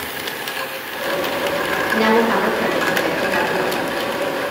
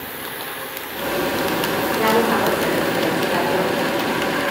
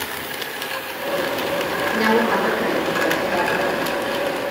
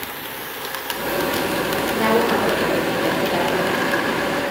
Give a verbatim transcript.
Andiamo a